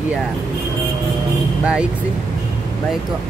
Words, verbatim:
Iya, uh, baik sih, baik kok.